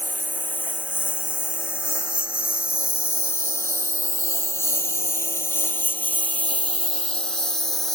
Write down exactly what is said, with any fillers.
(no speech)